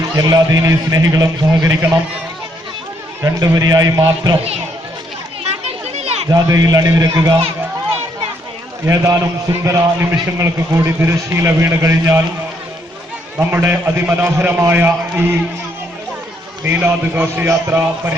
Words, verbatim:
എല്ലാ ദീനീ സ്നേഹികളും സഹകരിക്കണം. രണ്ടുപേരെയായി മാത്രം ജാഥയിൽ അണിനിരക്കുക. ഏതാനും സുന്ദര നിമിഷങ്ങൾക്ക് കൂടി തിരശ്ശീല വീണ് കഴിഞ്ഞാൽ നമ്മുടെ അതിമനോഹരമായ ഈ മീലാദ് ഘോഷയാത്ര